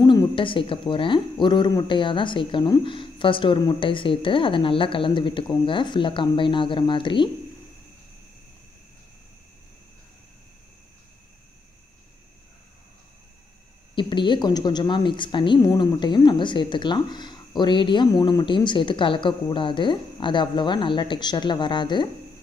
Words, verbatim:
மூணு முட்டை சேர்க்க போகிறேன். ஒரு ஒரு முட்டையாக தான் சேர்க்கணும். ஃபர்ஸ்ட் ஒரு முட்டை சேர்த்து அதை நல்லா கலந்து விட்டுக்கோங்க, ஃபுல்லாக கம்பைன் ஆகிற மாதிரி. இப்படியே கொஞ்சம் கொஞ்சமாக மிக்ஸ் பண்ணி மூணு முட்டையும் நம்ம சேர்த்துக்கலாம். ஒரேடியாக மூணு முட்டையும் சேர்த்து கலக்கக்கூடாது, அது அவ்வளோவா நல்ல டெக்ஸ்சரில் வராது.